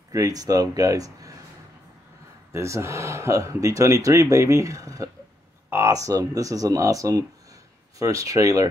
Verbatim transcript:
Great stuff, guys. This is uh, D twenty-three, baby. Awesome. This is an awesome first trailer.